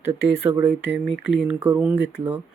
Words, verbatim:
तर ते सगळं इथे मी क्लीन करून घेतलं.